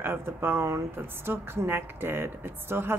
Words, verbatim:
of the bone that's still connected. It still has